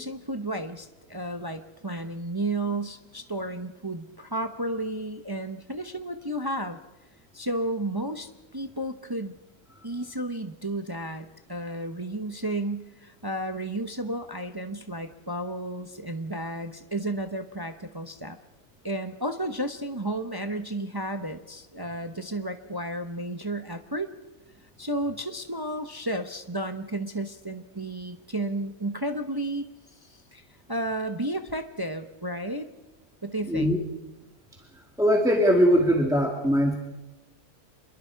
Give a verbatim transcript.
Reducing food waste, uh, like planning meals, storing food properly, and finishing what you have. So, most people could easily do that, uh, reusing uh, reusable items like bowls and bags is another practical step. And also, adjusting home energy habits uh, doesn't require major effort. So, just small shifts done consistently can incredibly uh, be effective, right? What do you think? Well, I think everyone could adopt mind,